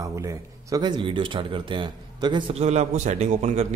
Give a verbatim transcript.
हाँ बोले। So guys video start करते हैं। तो गाइस सबसे पहले आपको सेटिंग ओपन करनी